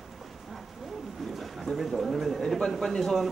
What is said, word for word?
Dia betul. Dia depan depan ni seorang